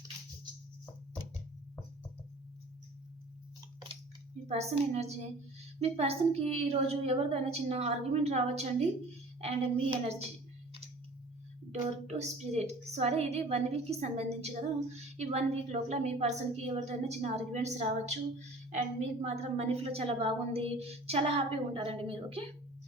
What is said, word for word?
మీ person energy, మీ పర్సన్కి ఈరోజు ఎవరిదైనా చిన్న ఆర్గ్యుమెంట్ రావచ్చండి. And me energy door to spirit. సరే, ఇది వన్ వీక్కి సంబంధించి కదా. ఈ వన్ వీక్ లోపల మీ పర్సన్కి ఎవరిదైనా చిన్న ఆర్గ్యుమెంట్స్ రావచ్చు. అండ్ మీకు మాత్రం మనీ ఫ్లో చాలా బాగుంది, చాలా హ్యాపీగా ఉంటారండి మీరు. ఓకే,